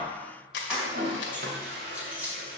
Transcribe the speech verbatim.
(no speech)